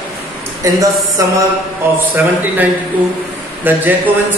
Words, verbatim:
In the summer of seventeen ninety-two, the Jacobins